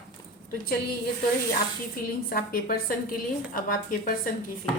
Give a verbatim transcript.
तो चलिए, ये तो रही आपकी फीलिंग्स आपके पर्सन के लिए। अब आपके पर्सन की फीलिंग